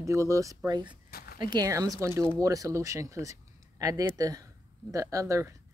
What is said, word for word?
Do a little spray. Again, I'm just going to do a water solution because I did the the other